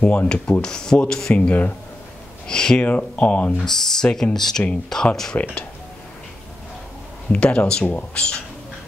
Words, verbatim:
want to put fourth finger here on second string third fret. That also works.